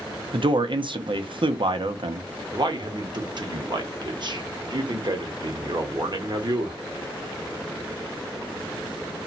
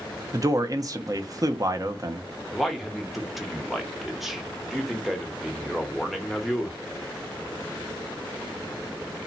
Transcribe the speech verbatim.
The door instantly flew wide open. Why have you done to you like this? Do you think that has been your warning of you?